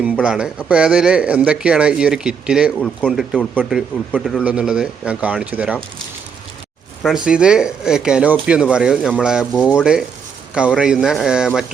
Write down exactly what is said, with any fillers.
സിമ്പിളാണ്. അപ്പോൾ അതിൽ എന്തൊക്കെയാണ് ഈ ഒരു കിറ്റിൽ ഉൾക്കൊണ്ടിട്ട് ഉൾപ്പെട്ട് ഉൾപ്പെട്ടിട്ടുള്ളതെന്നുള്ളത് ഞാൻ കാണിച്ചു തരാം ഫ്രണ്ട്സ്. ഇത് കനോപ്പി എന്ന് പറയും, നമ്മളെ ബോർഡ് കവർ ചെയ്യുന്ന മറ്റു